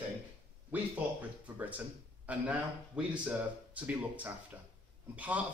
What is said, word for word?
day. We fought for Britain, and now we deserve to be looked after. And part of